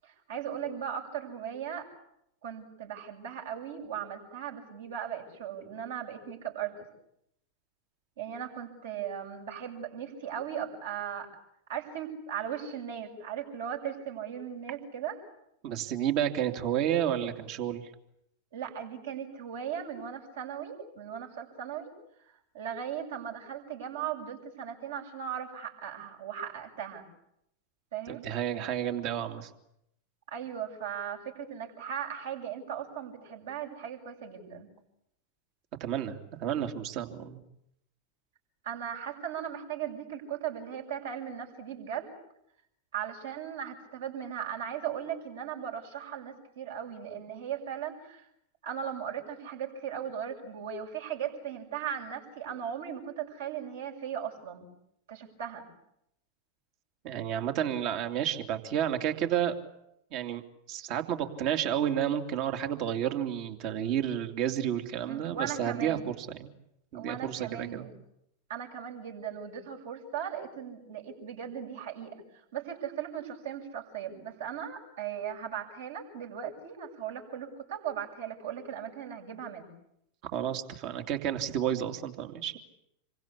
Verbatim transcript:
عايزة اقول لك بقى اكتر هواية كنت بحبها قوي وعملتها، بس دي بقى بقت شغل، ان انا بقيت ميك اب ارتست. يعني انا كنت آم، بحب نفسي قوي ابقى ارسم على وش الناس، عارف اللي هو ترسم عيون الناس كده. بس دي بقى كانت هواية ولا كان شغل؟ لا دي كانت هواية من وانا في ثانوي، من وانا في ثالثه ثانوي لغاية اما دخلت جامعة وفضلت سنتين عشان اعرف احققها وحققتها. طب فاهم؟ دي حاجة حاجة جامدة أوي عامة. ايوه، ففكرة انك تحقق حاجة انت اصلا بتحبها دي حاجة كويسة جدا. أتمنى أتمنى في المستقبل والله. انا حاسة ان انا محتاجة اديك الكتب اللي هي بتاعت علم النفس دي بجد، علشان هتستفاد منها. انا عايزة اقولك ان انا برشحها لناس كتير قوي، لان هي فعلا انا لما قريتها في حاجات كتير قوي اتغيرت جوايا، وفي حاجات فهمتها عن نفسي انا عمري ما كنت اتخيل ان هي فيا اصلا، اكتشفتها. يعني عامة، لا ماشي بعتيها أنا كده كده. يعني ساعات ما بقتنعش قوي إن أنا ممكن أقرأ حاجة تغيرني تغيير جذري والكلام م، ده، وانا بس هديها كمان. فرصة يعني. هديها وانا فرصة كده كده. كمان انا كمان جدا واديتها فرصه، لقيت إن- لقيت بجد إن دي حقيقه. بس هي بتختلف من شخصيه لشخصيه. بس انا آه، هبعتها لك دلوقتي، هصور لك كل الكتب وابعتها لك، اقول لك الاماكن اللي هتجيبها منها. خلاص اتفقنا، كده كده نفسيتي بايظة أصلا، فماشي.